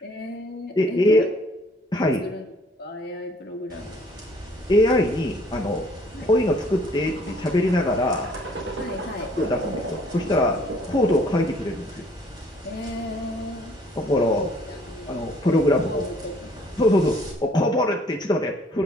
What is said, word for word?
えで、ー、え、どうやっ A、はて作るい。んですか？ エーアイ プログラム。エーアイ に、あの、はい。こういうの作ってって喋りながら、はい、はい。手を出すんですよ。そしたら、コードを書いてくれるんですよ。えー、だから、あの、プログラムを。コボルとか。そうそうそう。こぼるって、ちょっと待って、